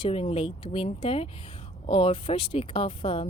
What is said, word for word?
during late winter or first week of um,